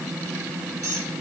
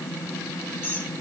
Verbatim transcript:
(no speech)